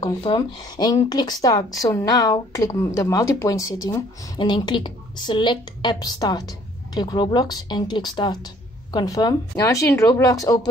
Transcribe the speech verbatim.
confirm and click start. So now click the multi-point setting and then click select app start, click Roblox and click start, confirm. Now once you're in Roblox, open